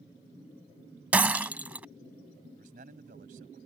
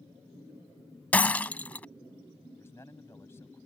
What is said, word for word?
There's none in the village, so